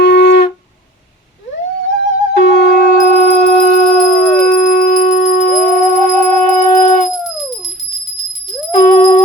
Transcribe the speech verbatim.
(no speech)